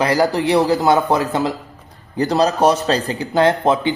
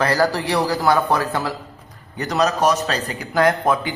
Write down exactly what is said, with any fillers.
पहला तो ये हो गया तुम्हारा, फॉर एग्जाम्पल ये तुम्हारा कॉस्ट प्राइस है, कितना है फोर्टी